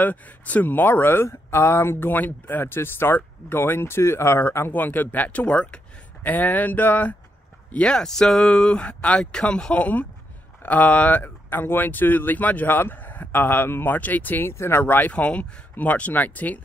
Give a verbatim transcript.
Tomorrow, I'm going uh, to start going to, or I'm going to go back to work. And, uh, yeah, so I come home. Uh, I'm going to leave my job, uh, March eighteenth, and I arrive home March nineteenth.